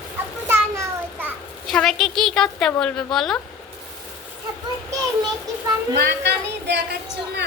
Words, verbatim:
সবাইকে কি করতে বলবে বলো? মাকানি দেখাচ্ছ না?